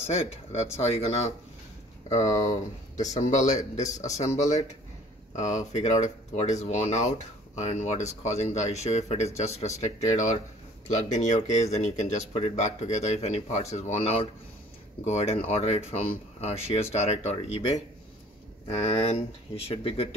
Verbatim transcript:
That's it. That's how you're gonna uh, disassemble it, disassemble it, uh, figure out if what is worn out and what is causing the issue. If it is just restricted or plugged in your case, then you can just put it back together. If any parts is worn out, go ahead and order it from uh, Shears Direct or eBay, and you should be good to